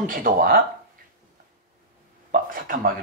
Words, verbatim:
기도와 사탄 마귀를